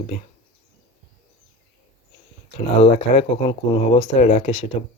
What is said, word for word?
কারণ আল্লাহ কারে কখন কোন অবস্থায় রাখে সেটা